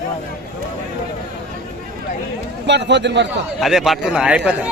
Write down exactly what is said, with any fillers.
అదే పట్టుకున్నా అయిపోతా